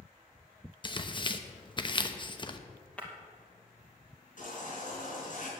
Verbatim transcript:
(no speech)